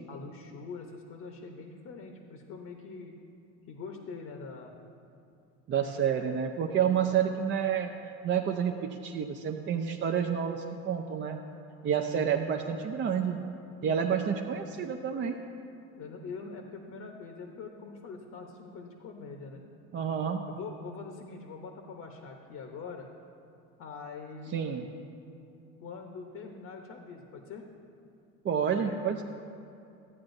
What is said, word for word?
a luxúria, essas coisas eu achei bem diferente. Por isso que eu meio que, que gostei, né, da... da série, né? Porque é uma série que não é, não é coisa repetitiva, sempre tem histórias novas que contam, né? E a série é bastante grande. E ela é bastante conhecida também. Eu, eu, é porque é a primeira vez, é porque, como eu te falei, você estava assistindo coisa de comédia, né? Aham. Eu vou, vou fazer o seguinte, vou botar pra baixar aqui agora. Aí. Sim. Quando terminar, eu te aviso, pode ser? Pode, pode ser.